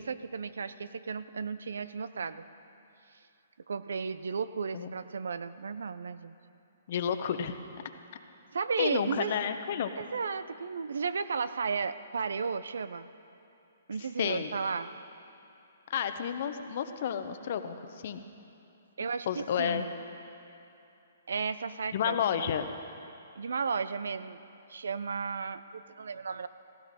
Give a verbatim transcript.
Isso aqui também, que eu acho que esse aqui eu não eu não tinha te mostrado. Eu comprei de loucura esse Hum. final de semana. Normal, né, gente. De loucura. Quem Sabe, não nunca, sei se né, quem nunca? exato, quem nunca? Você já viu aquela saia pareô, chama? Não sei se você já ouviu Sei. falar. Ah, você me mos mostrou, não mostrou alguma coisa assim? Eu acho Ou que ou é sim. É essa saia de aqui, uma ó. loja? De uma loja mesmo. Chama putz, eu não lembro o nome não.